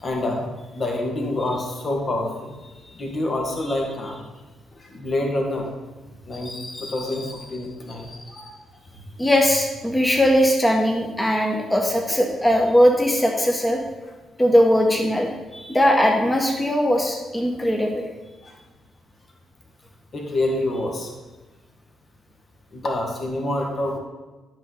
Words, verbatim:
and uh, the ending was so powerful. Did you also like uh, Blade Runner nine, twenty fourteen? Yes, visually stunning and a, success, a worthy successor to the original. The atmosphere was incredible. It really was. The cinematography